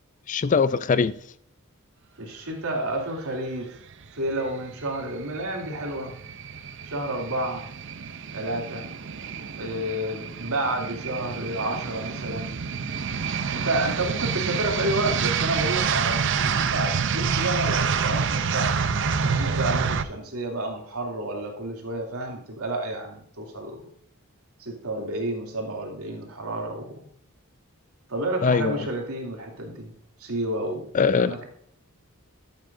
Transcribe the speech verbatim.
في الشتاء او في الخريف؟ في الشتاء، في الخريف، في لو من شهر من الأيام دي حلوة، شهر أربعة، ثلاثة، آه، بعد شهر عشرة مثلا. انت انت ممكن تسافرها في أي وقت، بس أنا بقول لك ما تجيش يعني في أماكن الشمس. مفيش بقى أماكن شمسية بقى محر ولا كل شوية، فاهم؟ تبقى لأ يعني توصل ستة وأربعين وسبعة وأربعين الحرارة و... طب إيه رأيك في حاجة من ايوه. الشلاتين والحتت دي، سيوة و- آه، والأماكن؟